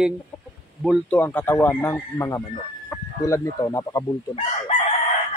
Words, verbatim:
bulto ang katawan ng mga manok. Tulad nito, napakabulto ng katawan.